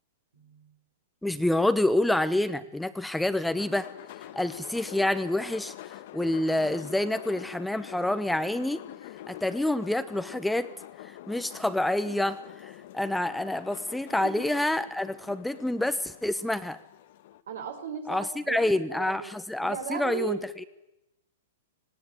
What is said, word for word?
مش بيقعدوا يقولوا علينا بناكل حاجات غريبة، الفسيخ يعني وحش، وال إزاي ناكل الحمام حرام يا عيني، أتاريهم بياكلوا حاجات مش طبيعية. أنا أنا بصيت عليها، أنا اتخضيت من بس اسمها. أنا أصلا نفسي عصير أعرف عين، ع- حص- عصير عيون، تخيل.